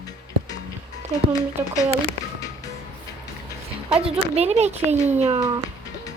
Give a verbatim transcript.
Telefonumuzu da koyalım. Hadi dur, beni bekleyin ya.